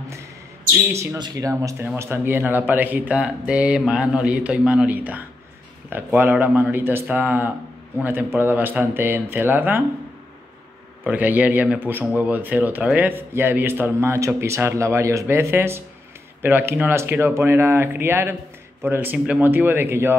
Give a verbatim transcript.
Y si nos giramos tenemos también a la parejita de Manolito y Manolita, la cual ahora Manolita está una temporada bastante encelada, porque ayer ya me puso un huevo de cero otra vez. Ya he visto al macho pisarla varias veces, pero aquí no las quiero poner a criar por el simple motivo de que yo